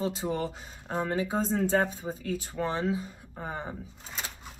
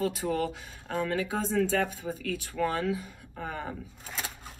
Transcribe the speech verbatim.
tool, um, and it goes in depth with each one. Um,